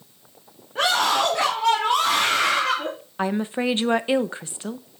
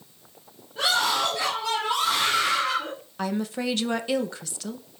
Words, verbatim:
Oh, God! I am afraid you are ill, Crystal.